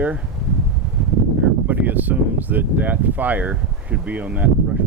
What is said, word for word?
Everybody assumes that that fire should be on that brush